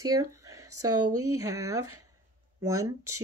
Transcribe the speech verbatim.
here. So we have one, two,